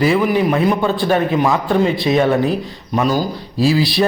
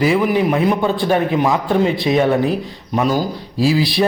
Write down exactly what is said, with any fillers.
దేవుణ్ణి మహిమపరచడానికి మాత్రమే చేయాలని మనం ఈ విషయాన్ని